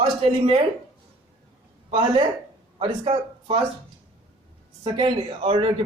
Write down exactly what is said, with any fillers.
first element पहले और इसका फर्स्ट सेकेंड ऑर्डर के